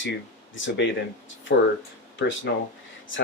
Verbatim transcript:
to disobey them for personal